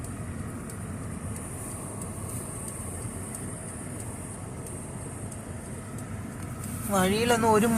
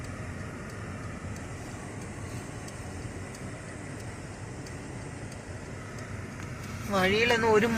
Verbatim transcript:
വഴിയിലൊന്നും ഒരു